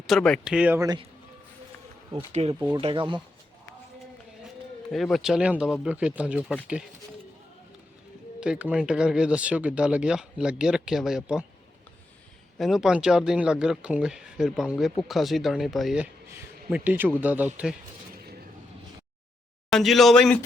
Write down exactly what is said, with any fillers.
ਕਬੂਤਰ ਬੈਠੇ ਆ ਆਪਣੇ। ਓਕੇ ਰਿਪੋਰਟ ਹੈ ਕੰਮ। ਇਹ ਬੱਚਾ ਲਿਆਂਦਾ ਬਾਬੇ ਖੇਤਾਂ 'ਚੋਂ ਫੜ ਕੇ। ਤੇ ਕਮੈਂਟ ਕਰਕੇ ਦੱਸਿਓ ਕਿੱਦਾਂ ਲੱਗਿਆ। ਲੱਗੇ ਰੱਖਿਆ ਬਾਈ ਆਪਾਂ ਇਹਨੂੰ ਪੰਜ ਚਾਰ ਦਿਨ ਲੱਗ ਰੱਖੂਗੇ ਫਿਰ ਪਾਉਂਗੇ। ਭੁੱਖਾ ਸੀ ਦਾਣੇ ਪਾਏ ਹੈ, ਮਿੱਟੀ ਚੁਗਦਾ ਤਾ ਉੱਥੇ। ਹਾਂਜੀ ਲੋ ਬਾਈ